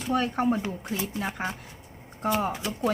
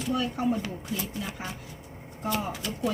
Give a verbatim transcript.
ช่วยเข้ามาดูคลิปนะคะก็รบกวน